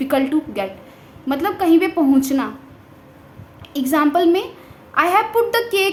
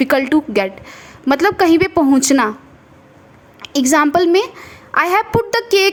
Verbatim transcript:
Difficult to get, मतलब कहीं पे पहुंचना। एग्जाम्पल में I have put the cake